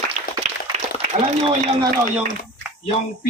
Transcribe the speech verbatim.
Alam nyo, yung ano, yung, yung